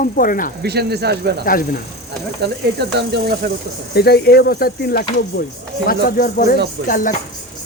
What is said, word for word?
কম পড়ে না, বিশের নিচে আসবে না আসবে না তাহলে এটার দাম কেমন আশা করতেছেন? এটা এই অবস্থায় তিন লাখ নব্বই, বাচ্চা দেওয়ার পরে চার লাখ